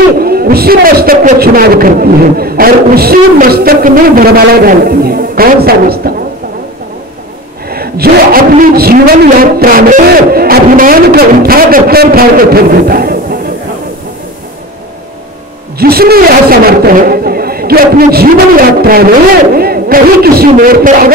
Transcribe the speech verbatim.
उसी मस्तक को चुनाव करती है और उसी मस्तक में वरमाला डालती है। कौन सा मस्तक? जो अपनी जीवन यात्रा में अभिमान को उठाकर तोड़ फाड़ के फेंक देता है। जिसमें यह समर्थ है कि अपनी जीवन यात्रा में कहीं किसी मोड़ पर